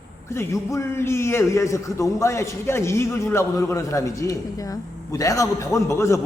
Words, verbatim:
그래서 유불리에 의해서 그 농가에 최대한 이익을 주려고 노력하는 사람이지. 그죠. 뭐 내가 그 백 원 먹어서